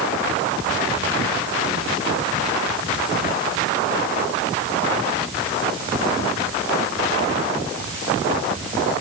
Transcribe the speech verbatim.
(no speech)